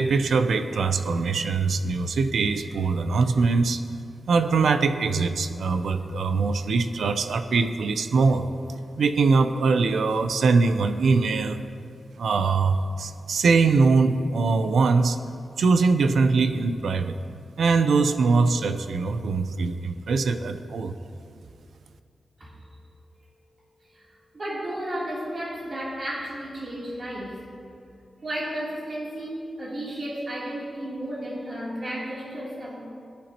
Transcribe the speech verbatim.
picture big transformations, new cities, bold announcements, or dramatic exits, uh, but uh, most restarts are painfully small. Waking up earlier, sending one email, uh, saying no uh, once, choosing differently in private. And those small steps, you know, don't feel impressive at all. But those are the steps that actually change lives. Quiet consistency reshapes identity more than uh, grand gestures ever.